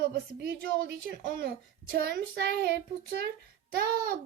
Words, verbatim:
babası büyücü olduğu için onu çağırmışlar. Harry Potter da